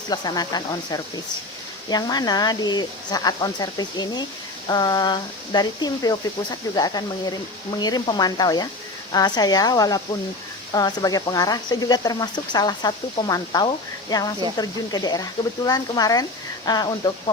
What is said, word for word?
laksanakan on service. Yang mana di saat on service ini uh, dari tim P O P pusat juga akan mengirim mengirim pemantau ya. Uh, saya walaupun uh, sebagai pengarah, saya juga termasuk salah satu pemantau yang langsung yeah. terjun ke daerah. Kebetulan kemarin uh, untuk